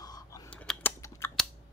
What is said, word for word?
(no speech)